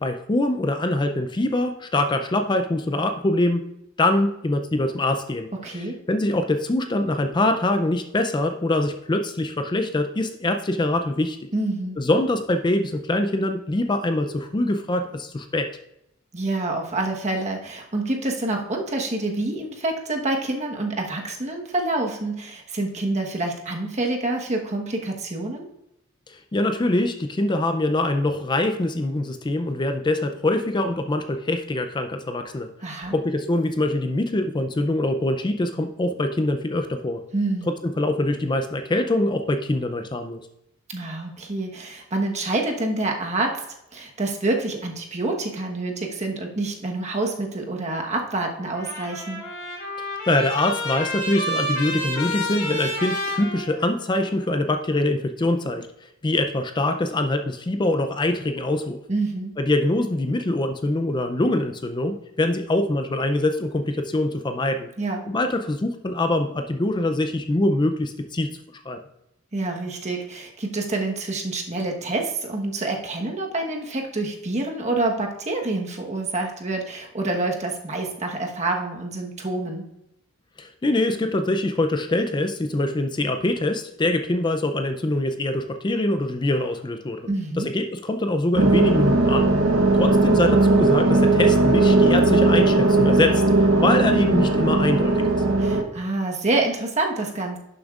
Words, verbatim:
Bei hohem oder anhaltendem Fieber, starker Schlappheit, Husten oder Atemproblemen, dann immer lieber zum Arzt gehen. Okay. Wenn sich auch der Zustand nach ein paar Tagen nicht bessert oder sich plötzlich verschlechtert, ist ärztlicher Rat wichtig. Mhm. Besonders bei Babys und Kleinkindern lieber einmal zu früh gefragt als zu spät. Ja, auf alle Fälle. Und gibt es denn auch Unterschiede, wie Infekte bei Kindern und Erwachsenen verlaufen? Sind Kinder vielleicht anfälliger für Komplikationen? Ja, natürlich, die Kinder haben ja noch ein noch reifendes Immunsystem und werden deshalb häufiger und auch manchmal heftiger krank als Erwachsene. Aha. Komplikationen wie zum Beispiel die Mittelohrentzündung oder auch Bronchitis kommen auch bei Kindern viel öfter vor. Hm. Trotzdem verlaufen natürlich die meisten Erkältungen auch bei Kindern recht harmlos. Ah, okay. Wann entscheidet denn der Arzt, dass wirklich Antibiotika nötig sind und nicht mehr nur Hausmittel oder Abwarten ausreichen? Naja, der Arzt weiß natürlich, dass Antibiotika nötig sind, wenn ein Kind typische Anzeichen für eine bakterielle Infektion zeigt, wie etwa starkes, anhaltendes Fieber oder auch eitrigen Auswurf. Mhm. Bei Diagnosen wie Mittelohrentzündung oder Lungenentzündung werden sie auch manchmal eingesetzt, um Komplikationen zu vermeiden. Ja. Im Alltag versucht man aber, Antibiotika tatsächlich nur möglichst gezielt zu verschreiben. Ja, richtig. Gibt es denn inzwischen schnelle Tests, um zu erkennen, ob ein Infekt durch Viren oder Bakterien verursacht wird? Oder läuft das meist nach Erfahrung und Symptomen? Nee, nee, es gibt tatsächlich heute Schnelltests, wie zum Beispiel den C A P-Test. Der gibt Hinweise, ob eine Entzündung jetzt eher durch Bakterien oder durch Viren ausgelöst wurde. Das Mhm. Ergebnis kommt dann auch sogar in wenigen Minuten an. Trotzdem sei dazu gesagt, dass der Test nicht die ärztliche Einschätzung ersetzt, weil er eben nicht immer eindeutig ist. Ah, sehr interessant das Ganze.